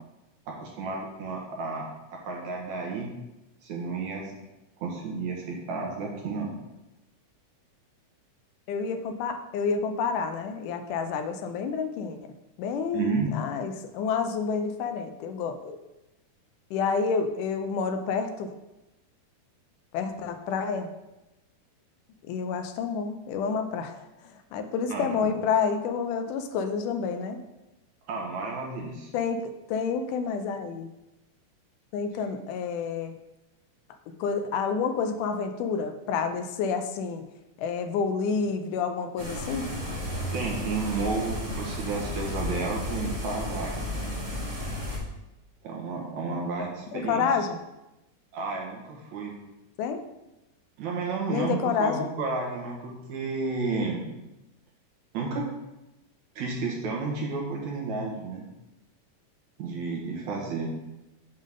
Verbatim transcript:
acostumado com a, a, a qualidade daí, você não ia conseguir aceitar as daqui, não. Eu ia, compa eu ia comparar, né? E aqui as águas são bem branquinhas. Bem, uhum. ah, um azul bem diferente. Eu gosto. E aí eu, eu moro perto, perto da praia, e eu acho tão bom. Eu amo a praia. Aí por isso que é bom ir pra aí, que eu vou ver outras coisas também, né? Ah, maravilha. Tem, tem o que mais aí? Tem é, alguma coisa com aventura pra descer assim, é, voo livre ou alguma coisa assim? Tem, tem um morro pro Cidade de Isabel que está lá. É uma, uma baita experiência. Tem coragem? Ah, eu nunca fui. Tem? Não, mas não, Nem não tem coragem? Não coragem, não, porque nunca fiz questão, não tive a oportunidade, né, de, de fazer.